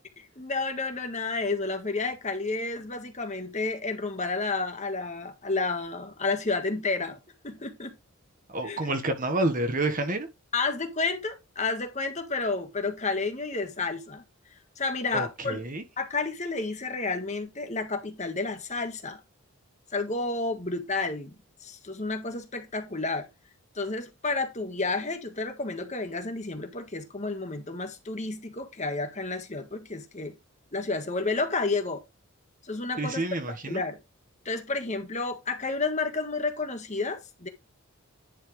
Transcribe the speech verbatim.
No, no, no, nada de eso. La Feria de Cali es básicamente enrumbar a la, a la, a la, a la ciudad entera. O como el carnaval de Río de Janeiro. Haz de cuenta, haz de cuenta, pero, pero caleño y de salsa. O sea, mira, Ok. por- a Cali se le dice realmente la capital de la salsa. Es algo brutal. Esto es una cosa espectacular. Entonces, para tu viaje, yo te recomiendo que vengas en diciembre porque es como el momento más turístico que hay acá en la ciudad, porque es que la ciudad se vuelve loca, Diego. Eso es una Sí, cosa sí, me imagino. espectacular. Entonces, por ejemplo, acá hay unas marcas muy reconocidas